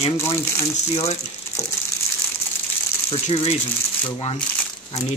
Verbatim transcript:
am going to unseal it for two reasons. For one, I need